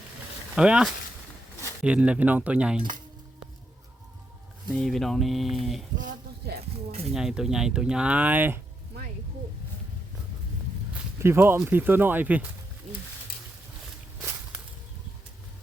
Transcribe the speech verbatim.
เอาไว้อะเห็นเลยพี่น้องตัวใหญ่นี่พี่น้องนี่ตัวใหญ่ตัวใหญ่ตัวใหญ่พี่พ่อพี่ตัวน้อยพี่